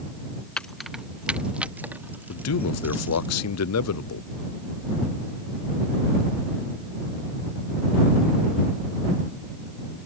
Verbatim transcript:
The doom of their flock seemed inevitable.